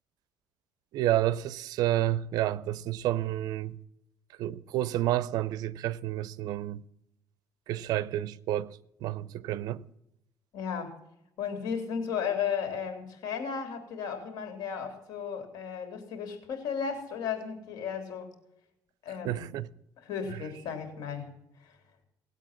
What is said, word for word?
Ja, das ist, äh ja, das sind schon gro große Maßnahmen, die sie treffen müssen, um gescheit den Sport machen zu können, ne? Ja. Und wie sind so eure, ähm, Trainer? Habt ihr da auch jemanden, der oft so, äh, lustige Sprüche lässt oder sind die eher so, ähm, höflich, sage ich mal?